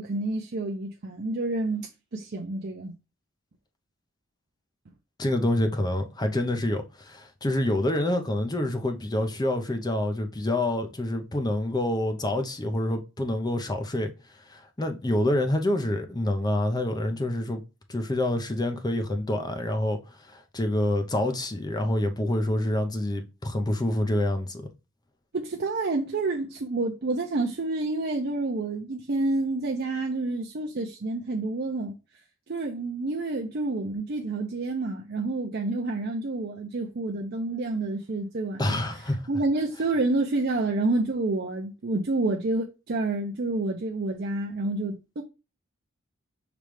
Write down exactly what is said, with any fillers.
肯定是有遗传，就是不行这个。这个东西可能还真的是有，就是有的人他可能就是会比较需要睡觉，就比较就是不能够早起，或者说不能够少睡。那有的人他就是能啊，他有的人就是说就睡觉的时间可以很短，然后这个早起，然后也不会说是让自己很不舒服这个样子。不知道哎，就是我我在想，是不是因为就是我一天在家就是休息的时间太多了，就是因为就是我们这条街嘛，然后感觉晚上就我这户的灯亮的是最晚的，我感觉所有人都睡觉了，然后就我我就我这这儿就是我这我家，然后就都